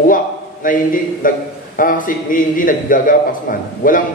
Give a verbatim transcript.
Uwak na hindi nag, ah, si, hindi naggagapas man. Walang